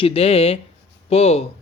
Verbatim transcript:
ide po